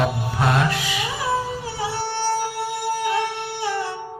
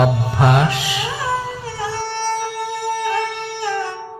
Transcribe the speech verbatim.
অভ্যাস